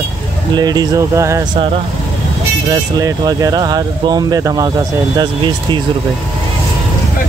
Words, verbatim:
लेडीज़ों का है सारा, ब्रेसलेट वगैरह, हर बॉम्बे धमाका सेल, दस बीस तीस रुपये।